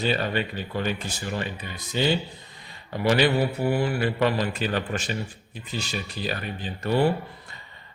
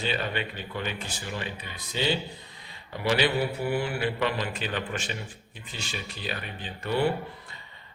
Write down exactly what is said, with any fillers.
avec les collègues qui seront intéressés. Abonnez-vous pour ne pas manquer la prochaine fiche qui arrive bientôt.